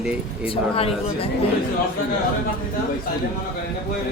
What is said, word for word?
এই ধরনের